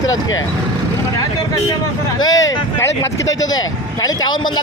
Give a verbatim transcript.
ಅದಕ್ಕೆ ಮತ್ ಕಿತ್ತೈತದೆ ನಾಳೆ ಯಾವನ್ ಬಂದ